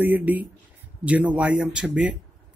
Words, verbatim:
D जेनो वाय M छे बे